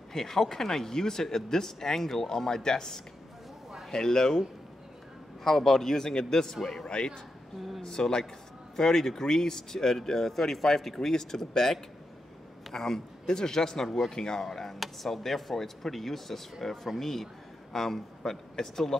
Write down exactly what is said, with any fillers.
Hey, how can I use it at this angle on my desk? Hello? How about using it this way, right? Mm. So like thirty degrees, to, uh, thirty-five degrees to the back. Um, this is just not working out, and so therefore it's pretty useless uh, for me. Um, but I still love